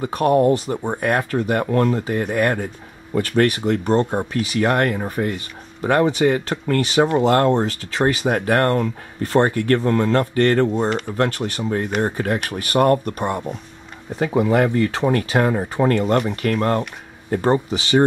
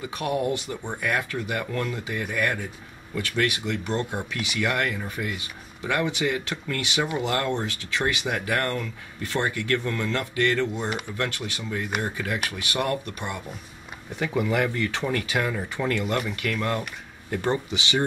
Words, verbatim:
the calls that were after that one that they had added, which basically broke our P C I interface. But I would say it took me several hours to trace that down before I could give them enough data where eventually somebody there could actually solve the problem. I think when LabVIEW twenty ten or twenty eleven came out, they broke the series